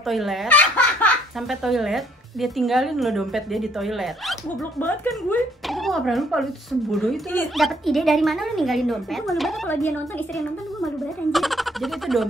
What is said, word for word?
toilet. Sampai toilet, dia tinggalin lo dompet dia di toilet. Goblok banget kan gue. Itu gue gak pernah lupa, lu itu sebodoh itu. Dapet ide dari mana lu ninggalin dompet? Gue malu banget kalau dia nonton, istri yang nonton, gue malu banget anjir. Jadi itu dompet